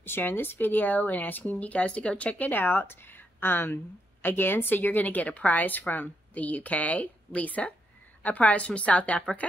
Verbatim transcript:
sharing this video and asking you guys to go check it out. Um, again, so you're going to get a prize from the U K, Lisa, a prize from South Africa,